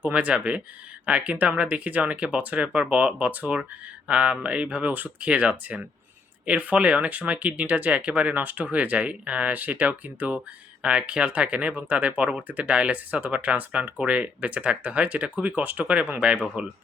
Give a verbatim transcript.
কমে যাবে। আ কিন্তু আমরা দেখি যে অনেকে বছরের পর ব বছর আম এইভাবে ওষুধ খেয়ে যাচ্ছেন। এর ফলে অনেক সময় কিডনিটা যে একেবারে নষ্ট হয়ে যায় আ সেটাও কিন্তু আ খেয়াল থাকে না এবং তাদের পরবর্তীতে ডায়ালাইসিস অথবা ট্রান্সপ্লান্ট করে বেঁচে থাকতে হয়, যেটা খুবই কষ্টকর এবং ব্যয়বহুল।